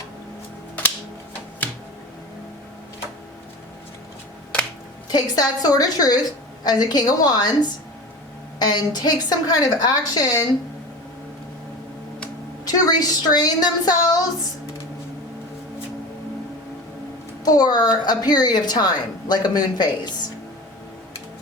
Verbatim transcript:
takes that Sword of Truth as a King of Wands and takes some kind of action to restrain themselves for a period of time, like a moon phase.